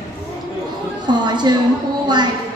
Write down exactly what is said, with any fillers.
ขอเชิญผู้ไหว้